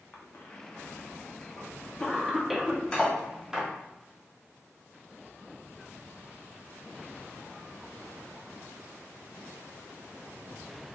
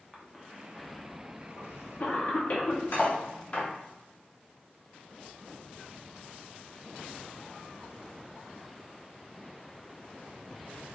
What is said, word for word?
(no speech)